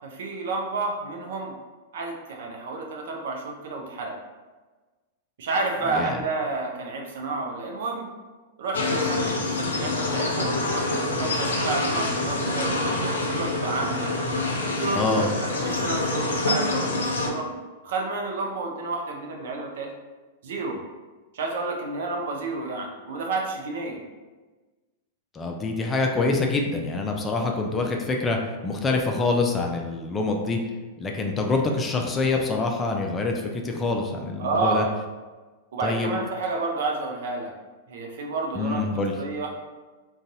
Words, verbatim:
ففي لمبة منهم قعدت يعني حوالي تلات، أربع شهور كده واتحرقت. مش عارف بقى هل ياه! ده كان عيب صناعة والّا إيه، المهم رُحت للراجل جِبت العلبة بتاعتها والمفصل بتاع اللمبة ده وكده، قُلت له: "يا عم قُلت له آه. معلش أنا مشغول في حاجة وادّيته الصورة، خَد منّي اللمبة وادّاني واحدة جديدة بالعلبة بتاعتها زيرو مش عايز أقول لك إن هي لمبة زيرو يعني وما دفعتش جنيه. طب دي دي حاجة كويسة جدًا، يعني أنا بصراحة كنت واخد فكرة مختلفة خالص عن اللُمَض دي، لكن تجربتك الشخصية بصراحة يعني غيّرت فكرتي خالص عن الموضوع ده. آه. وبعدين كمان طيب في حاجة برضه عايز أقولها لك، هي في برضه ضرر إمم، قُل لي. خاصية